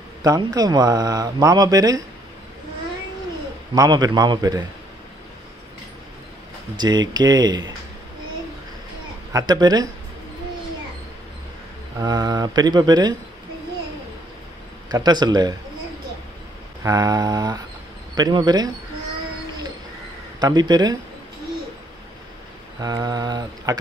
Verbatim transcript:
தங்கம்மா. மாமா பேர்? மாமா பேர் மாமா பேர் ஜேகே. அத்தை பேர்? பெரியப்பா பேர்? கரெக்டாக சொல்லு. பெரியம்மா பேர்? தம்பி பேர்? அக்கா